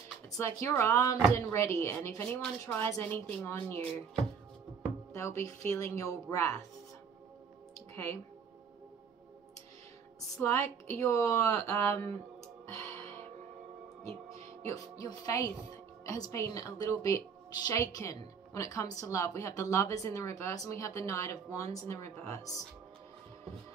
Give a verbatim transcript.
It's like you're armed and ready, and if anyone tries anything on you, they'll be feeling your wrath. Okay? It's like your um, you, your your faith has been a little bit shaken when it comes to love. We have the Lovers in the reverse, and we have the Knight of Wands in the reverse.